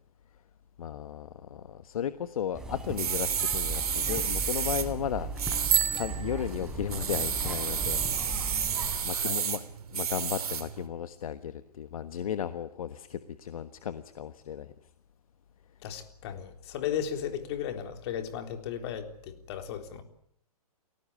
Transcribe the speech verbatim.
まあそれこそ後にずらしていくんじゃなくて、僕の場合はまだ夜に起きるまではいけないので、巻きも、ままあ、頑張って巻き戻してあげるっていう、まあ、地味な方法ですけど一番近道かもしれないです。確かにそれで修正できるぐらいならそれが一番手っ取り早いって言ったらそうですもん。